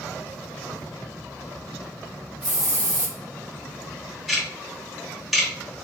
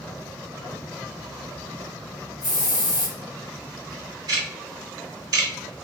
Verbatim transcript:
(no speech)